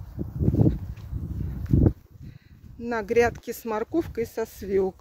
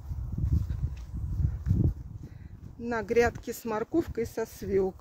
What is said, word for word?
на грядке с морковкой со свеклой.